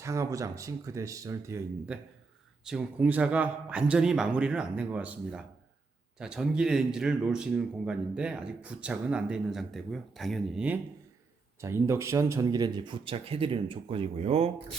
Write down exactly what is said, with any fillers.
상하부장 싱크대 시설 되어 있는데 지금 공사가 완전히 마무리는 안 된 것 같습니다. 자, 전기 레인지를 놓을 수 있는 공간인데 아직 부착은 안 돼 있는 상태고요. 당연히 자, 인덕션 전기 레인지 부착해 드리는 조건이고요.